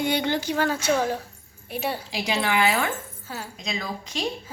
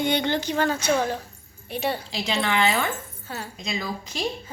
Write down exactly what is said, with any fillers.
এগুলো কি বানাচ্ছে বলো? এটা এটা নারায়ণ, হ্যাঁ, এটা লক্ষ্মী।